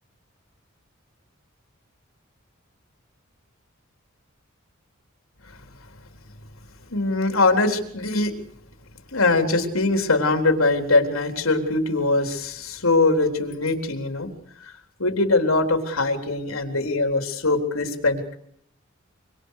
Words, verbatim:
Mm, honestly, uh, just being surrounded by that natural beauty was so rejuvenating, you know. We did a lot of hiking and the air was so crisp and